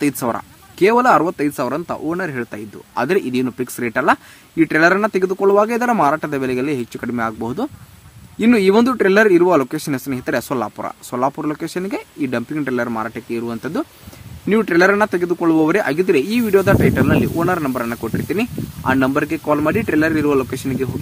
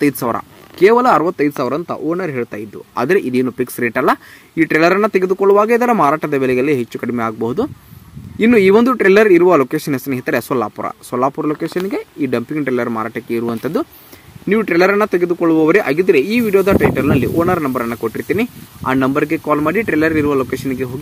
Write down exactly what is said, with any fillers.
ಅರವತ್ತೈದು ಸಾವಿರ ಕೇವಲ ಅರವತ್ತೈದು ಸಾವಿರ ಅಂತ ಓನರ್ ಹೇಳ್ತಾ ಇದ್ದು. ಆದರೆ ಇದೇನು ಫಿಕ್ಸ್ ರೇಟ್ ಅಲ್ಲ. ಈ ಟ್ರೇಲರ್ ಅನ್ನ ತೆಗೆದುಕೊಳ್ಳುವಾಗ ಇದರ ಮಾರಾಟದ ಬೆಲೆಯಲ್ಲಿ ಹೆಚ್ಚು ಕಡಿಮೆ ಆಗಬಹುದು. ಇನ್ನು ಈ ಒಂದು ಟ್ರೇಲರ್ ಇರುವ ಲೊಕೇಶನ್ ಸ್ನೇಹಿತರೆ ಸೊಲ್ಲಾಪುರ. ಸೊಲ್ಲಾಪುರ ಲೊಕೇಶನ್ಗೆ ಈ ಡಂಪಿಂಗ್ ಟ್ರೇಲರ್ ಮಾರಾಟಕ್ಕೆ ಇರುವಂತದ್ದು. ನೀವು ಟ್ರೇಲರ್ ಅನ್ನ ತೆಗೆದುಕೊಳ್ಳುವವರೇ ಆಗಿದ್ರೆ ಈ ವಿಡಿಯೋದ ಟೈಟಲ್ ನಲ್ಲಿ ಓನರ್ ನಂಬರ್ ಅನ್ನ ಕೊಟ್ಟಿರ್ತೀನಿ. ಆ ನಂಬರ್ಗೆ ಕಾಲ್ ಮಾಡಿ ಟ್ರೇಲರ್ ಇರುವ ಲೊಕೇಶನ್ಗೆ ಹೋಗಿ